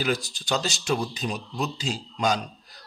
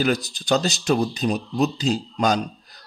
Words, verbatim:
ছিল যথেষ্ট বুদ্ধিমান বুদ্ধিমান